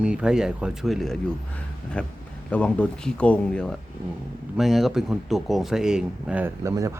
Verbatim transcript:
มีพระใหญ่คอยช่วยเหลืออยู่นะครับระวังโดนขี้โกงเดียวไม่งั้นก็เป็นคนตัวโกงซะเองเออแล้วมันจะ